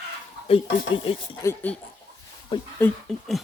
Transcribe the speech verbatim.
Ê, ê, ê, ê, ê, ê, ê, ê, ê, ê.